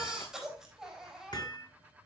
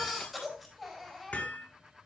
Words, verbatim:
(no speech)